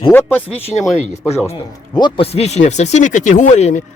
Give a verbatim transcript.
Вот посвящение мое есть, пожалуйста. Ну. Вот посвящение со всеми категориями.